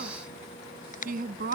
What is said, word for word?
You have brought